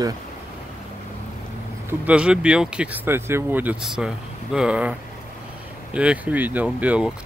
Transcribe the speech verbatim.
Тут даже белки, кстати, водятся. Да, я их видел, белок